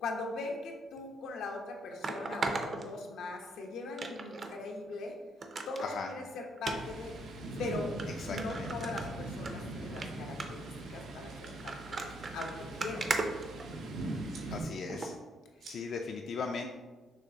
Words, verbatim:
Cuando ven que tú con la otra persona o con dos más se llevan increíble, todos Ajá. quieren ser parte de, pero Exacto. no todas las personas tienen las características para ser parte, aunque quieran. Así es. Sí, definitivamente.